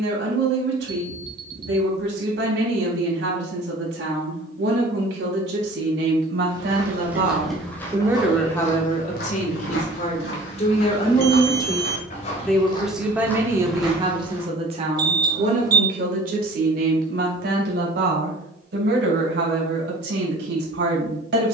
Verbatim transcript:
In their unwilling retreat they were pursued by many of the inhabitants of the town, one of whom killed a gipsy named Martin de la Barre. The murderer, however, obtained the king's pardon. During their unwilling retreat they were pursued by many of the inhabitants of the town, one of whom killed a gipsy named Martin de la Barre. The murderer, however, obtained the king's pardon.